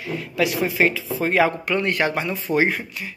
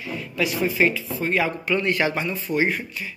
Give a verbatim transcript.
Parece que foi feito, foi algo planejado, mas não foi.